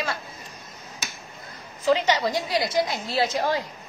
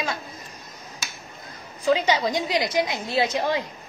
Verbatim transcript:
Em ạ. Số điện thoại của nhân viên ở trên ảnh bìa chị ơi.